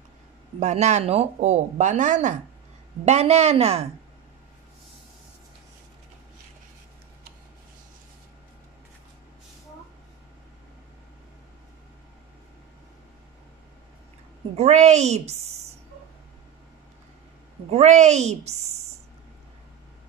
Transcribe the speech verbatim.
banano o banana, banana. Grapes, grapes.